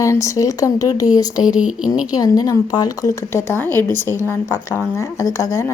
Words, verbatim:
Friends, welcome to DS diary. இன்றைக்கி வந்து நம்ம பால் கொழுக்கட்டை தான் எப்படி செய்யலான்னு பார்க்கலாம் வாங்க. அதுக்காக நான்